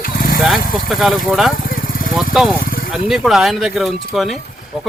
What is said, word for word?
bank పుస్తకాలు కూడా మొత్తం అన్నీ కూడా ఆయన దగ్గర ఉంచుకొని